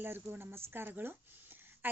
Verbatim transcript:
ಎಲ್ಲರಿಗೂ ನಮಸ್ಕಾರಗಳು.